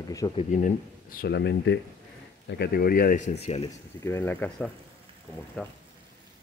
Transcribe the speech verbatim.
aquellos que tienen solamente la categoría de esenciales. Así que ven la casa como está.